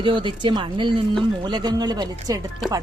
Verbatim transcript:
പ്രതിരോധിച്ച് മണ്ണിൽ നിന്നും മൂലകങ്ങൾ വലിച്ചെടുത്ത്